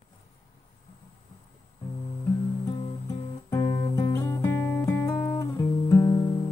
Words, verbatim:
(no speech)